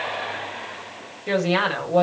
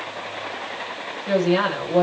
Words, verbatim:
Josiana was